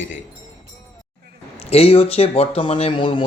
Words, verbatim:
এই হচ্ছে বর্তমানে মূল